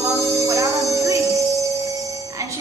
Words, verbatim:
on whatever I'm doing.